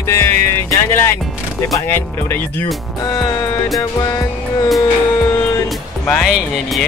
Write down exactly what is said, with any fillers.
Kita jalan-jalan lepak dengan budak-budak YouTube. Ah, dah bangun. Baiknya dia.